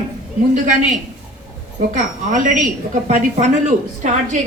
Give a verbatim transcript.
ముందుగానే ఒక ఆల్రెడీ ఒక పది పనులు స్టార్ట్ చేయ